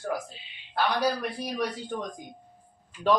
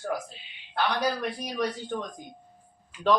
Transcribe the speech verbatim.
আছে আমাদের মেশিনের বৈশিষ্ট্য হচ্ছে